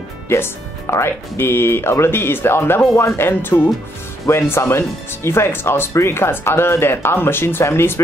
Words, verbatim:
Yes, alright. The ability is that on level one and two, when summoned, effects of spirit cards other than Armed Machines family spirit